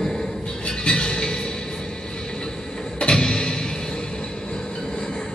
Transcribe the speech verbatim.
(no speech)